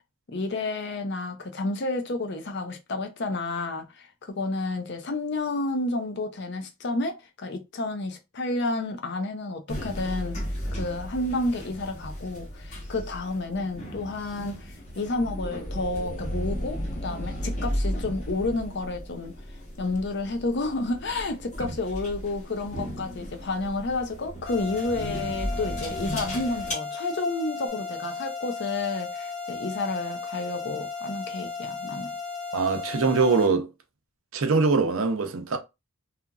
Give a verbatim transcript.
미래나 그 잠실 쪽으로 이사 가고 싶다고 했잖아. 그거는 이제 삼 년 정도 되는 시점에, 그러니까 이천이십팔 년 안에는 어떻게든 그 한 단계 이사를 가고, 그 다음에는 또 한 이, 삼억을 더 이렇게 모으고, 그 다음에 집값이 좀 오르는 거를 좀 염두를 해두고, 집값이 오르고 그런 것까지 이제 반영을 해가지고, 그 이후에 또 이제 이사를 한 번 더 최종적으로 내가 살 곳을 이제 이사를 가려고 하는 계획이야, 나는. 아, 최종적으로, 최종적으로 원하는 것은 딱